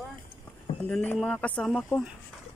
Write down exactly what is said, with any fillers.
Doon na yung mga kasama ko.